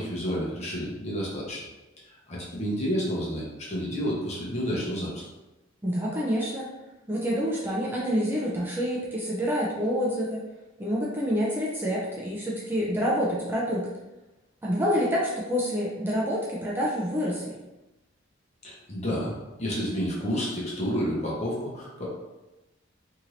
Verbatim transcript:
визуальных решений недостаточно. А тебе интересно узнать, что они делают после неудачного запуска? Да, конечно. Ну вот я думаю, что они анализируют ошибки, собирают отзывы и могут поменять рецепт и все-таки доработать продукт. А бывало ли так, что после доработки продажи выросли? Да, если изменить вкус, текстуру или упаковку,